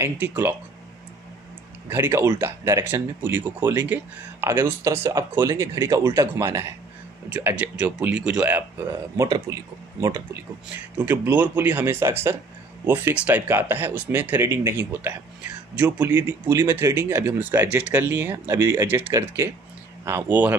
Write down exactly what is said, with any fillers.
Anti clock, घड़ी का उल्टा डायरेक्शन में पुली को खोलेंगे। अगर उस तरह से आप खोलेंगे, घड़ी का उल्टा घुमाना है जो जो पुली को, जो आप मोटर पुली को मोटर पुली को क्योंकि ब्लोअर पुली हमेशा अक्सर वो फिक्स टाइप का आता है, उसमें थ्रेडिंग नहीं होता है। जो पुली पुली में थ्रेडिंग है, अभी हम उसको एडजस्ट कर लिए हैं। अभी एडजस्ट करके हाँ वो